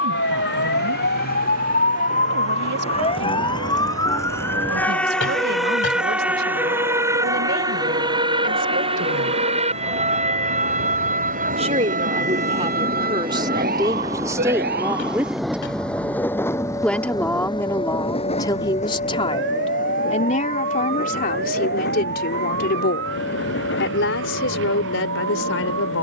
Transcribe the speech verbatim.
Tori is walking with Lily. He was hurried along towards the child when a maiden ran up and spoke to him. Sure you know I wouldn't have your purse and dangerous estate along with it. Went along and along till he was tired, and ne'er a farmer's house he went into wanted a boy. At last his road led by the side of a